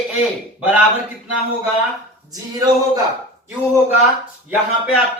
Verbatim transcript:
ए बराबर कितना होगा, जीरो होगा। क्यों होगा, यहाँ पे आपके